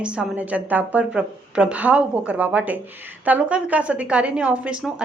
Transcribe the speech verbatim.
સામાન્ય જનતા પર પ્રભાવ ઊભો કરવા માટે તાલુકા વિકાસ અધિકારીની ઓફિસનું